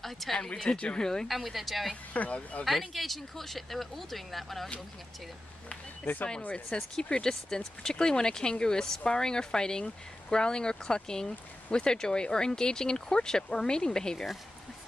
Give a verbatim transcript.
I totally and we did. Did you really? And we did, Joey. And engaged in courtship. They were all doing that when I was walking up to them. The sign where it says keep your distance, particularly when a kangaroo is sparring or fighting, growling or clucking with their joy, or engaging in courtship or mating behavior.